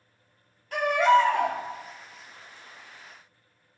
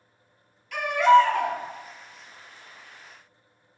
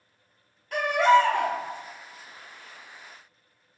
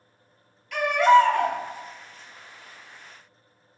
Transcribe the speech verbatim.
(no speech)